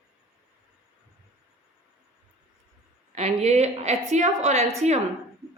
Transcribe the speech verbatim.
and ये H C F और L C M